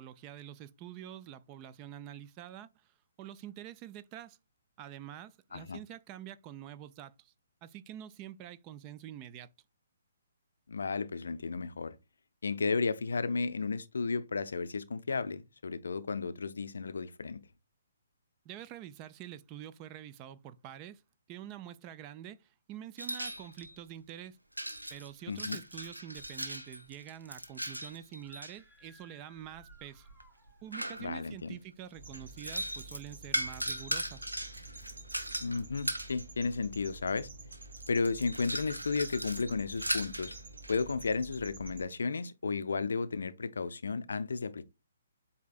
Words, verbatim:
metodología de los estudios, la población analizada o los intereses detrás. Además, Ajá. la ciencia cambia con nuevos datos, así que no siempre hay consenso inmediato. Vale, pues lo entiendo mejor. ¿Y en qué debería fijarme en un estudio para saber si es confiable, sobre todo cuando otros dicen algo diferente? Debes revisar si el estudio fue revisado por pares, tiene una muestra grande y menciona conflictos de interés. Pero si otros Ujú. estudios independientes llegan a conclusiones similares, eso le da más peso. Publicaciones Vale, entiendo. científicas reconocidas pues suelen ser más rigurosas. Ujú, sí, tiene sentido, ¿sabes? Pero si encuentro un estudio que cumple con esos puntos, ¿puedo confiar en sus recomendaciones o igual debo tener precaución antes de aplicar?